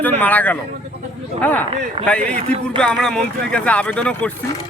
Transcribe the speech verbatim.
মারা গেল। হ্যাঁ, তাই এই ইতিপূর্বে আমরা মন্ত্রীর কাছে আবেদনও করছি।